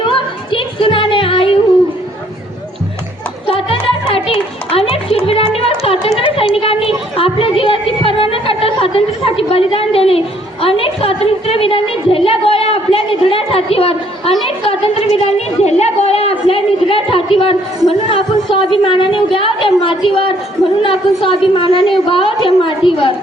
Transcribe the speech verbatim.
ठीक सुनाने आई हूँ। स्वातंत्र्यासाठी अनेक शूरवीरांनी व स्वातंत्र्य सैनिकांनी आपल्या जीवाची पर्वा न करता स्वातंत्र्यासाठी बलिदान दिले। अनेक स्वातंत्र्यवीरांनी झेलल्या गोळ्या आपल्या निधड्या छातीवर, अनेक स्वातंत्र्यवीरांनी झेलल्या गोळ्या आपल्या निधड्या छातीवर। म्हणून आपण स्वाभिमानाने उभे आहोत या मातीवर, म्हणून आपण स्वाभिमानाने उभे आहोत या मातीवर।